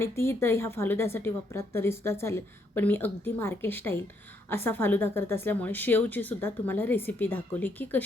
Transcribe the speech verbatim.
आणि ती दही हा फालुद्यासाठी वापरात तरीसुद्धा चालेल, पण मी अगदी मार्केट स्टाईल असा फालुदा करत असल्यामुळे शेवची सुद्धा तुम्हाला रेसिपी दाखवली की कशी